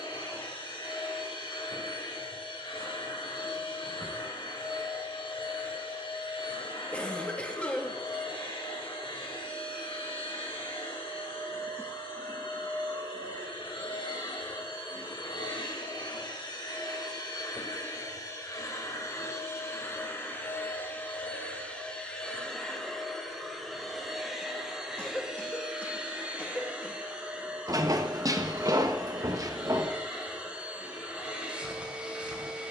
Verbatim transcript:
(no speech)